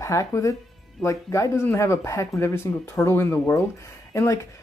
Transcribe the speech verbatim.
pack with it. Like, guy doesn't have a pack with every single turtle in the world. And like,